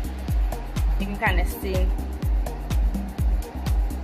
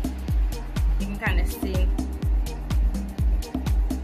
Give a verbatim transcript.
You can kind of see